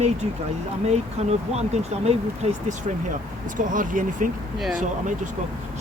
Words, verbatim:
What I may do, guys, is I may kind of, what I'm going to do, I may replace this frame here. It's got hardly anything, yeah. So I may just go